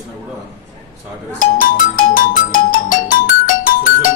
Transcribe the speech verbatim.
కూడా సహకరిస్తాము.